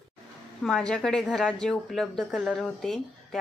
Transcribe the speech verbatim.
माझ्याकडे घरात जे उपलब्ध कलर होते